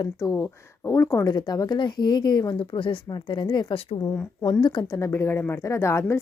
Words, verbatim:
ಅಂತೂ ಉಳ್ಕೊಂಡಿರುತ್ತೆ. ಅವಾಗೆಲ್ಲ ಹೇಗೆ ಒಂದು ಪ್ರೊಸೆಸ್ ಮಾಡ್ತಾರೆ ಅಂದರೆ ಫಸ್ಟು ಒಂದು ಕಂತನ್ನು ಬಿಡುಗಡೆ ಮಾಡ್ತಾರೆ. ಅದಾದಮೇಲೆ